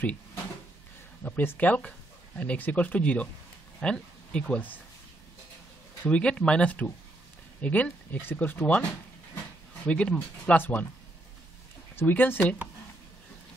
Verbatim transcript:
three. Now press calc and x equals to zero and equals. So we get minus two. Again x equals to one, we get plus one. So we can say